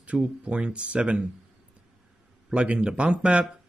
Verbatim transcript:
two point seven. Plug in the bump map.